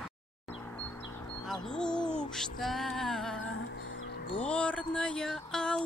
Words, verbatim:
Алушта, горная Алушта.